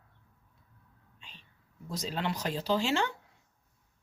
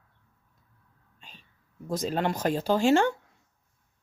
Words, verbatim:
اهي الجزء اللي انا مخيطاه هنا